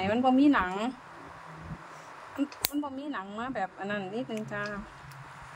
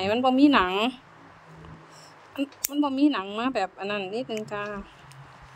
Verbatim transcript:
มันบ่มีหนังมันบ่มีหนังมาแบบอันนั้นนิดนึงจ้า